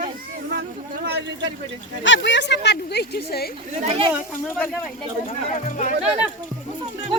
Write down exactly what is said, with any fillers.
बैयाव साफा दुगैहैथोंसै